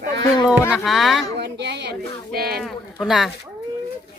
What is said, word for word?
ครึ่งโลนะคะคุณน่ะ